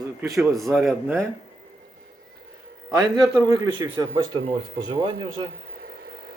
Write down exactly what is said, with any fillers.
Включилось зарядне. А інвертор виключився. Бачите, ноль споживання вже.